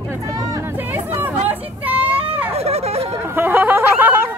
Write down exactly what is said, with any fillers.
제수 멋있다.